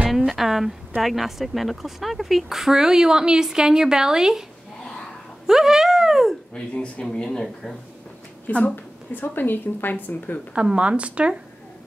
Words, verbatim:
in um, diagnostic medical sonography. Crew, you want me to scan your belly? Yeah. Woohoo! What do you think's gonna be in there, Crew? He's, um, hope he's hoping you can find some poop. A monster?